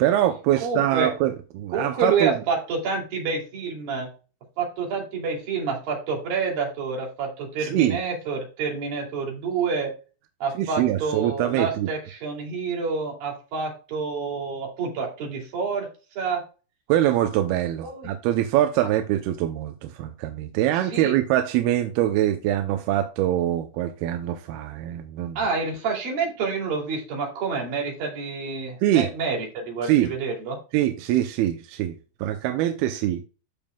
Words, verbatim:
Però questa, Comunque, que- ha comunque lui ha fatto, fatto tanti bei film, ha fatto tanti bei film, ha fatto Predator, ha fatto sì, Terminator, Terminator due, ha sì, sì, fatto Last assolutamente. Action Hero, ha fatto appunto Atto di Forza. Quello è molto bello. Poi, Atto di forza a me è piaciuto molto, francamente. E anche il sì, rifacimento che, che hanno fatto qualche anno fa. eh. Non- ah, il rifacimento io non l'ho visto, ma com'è? Merita di, me- Sì, merita di, guard- di sì, vederlo? sì, sì, sì, sì, francamente sì.